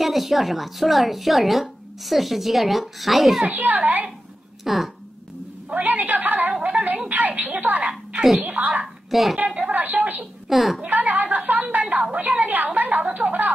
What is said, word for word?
现在需要什么？除了需要人四十几个人，还有什么？需要人。啊。我现在叫他来，我的人太疲乏了，太疲乏了。对。我现在得不到消息。嗯。你刚才还说三班倒，我现在两班倒都做不到。